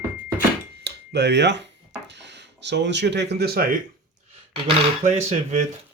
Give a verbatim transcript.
There we are. So once you've taken this out, you're going to replace it with